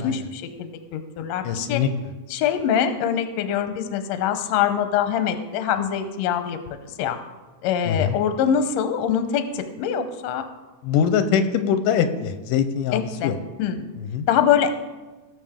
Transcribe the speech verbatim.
gelişmiş bir Aynen. şekilde kültürler. Peki Kesinlikle. şey mi, örnek veriyorum biz mesela sarmada hem etli hem zeytinyağlı yaparız ya. Hı Eee, hı. orada nasıl? Onun tek tip mi yoksa Burada tekti, burada etli. Zeytinyağlısı yok. etli? Hımm. Hı hı. Daha böyle